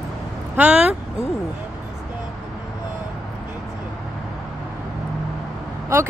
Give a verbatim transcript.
Huh? Ooh. Okay.